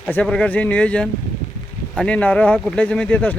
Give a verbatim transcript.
अशा प्रकारचे नियोजन आणि नारळ हा कुठल्या जमिनीत येत असल्यामुळे